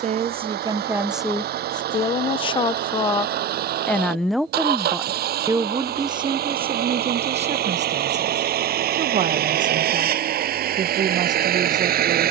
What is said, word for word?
This you can fancy still in a short frock and an open body. You would be simply submitting to circumstances, to violence in fact, if we must use that word.